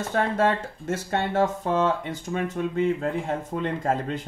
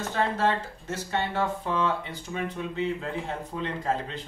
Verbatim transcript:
Understand that this kind of uh, instruments will be very helpful in calibration.